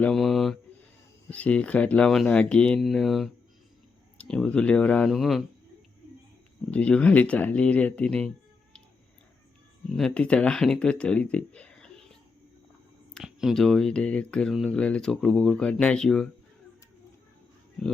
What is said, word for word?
ખાટલામાં પછી ખાટલામાં નાગીને એ બધું લેવડાવવાનું હો. જોજો ખાલી ચાલી રહેતી નહીં, નથી ચડાવવાની તો ચડી જઈ. જો એ ડાયરેક્ટ કરવાનું એટલે ચોકડું બોકડું કાઢી નાખ્યું.